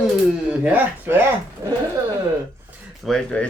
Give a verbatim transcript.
เฮ้ยสวยเออสวยสวย